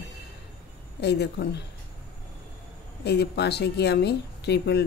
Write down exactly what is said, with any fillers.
এই দেখুন এই যে পাশে কি আমি ট্রিপল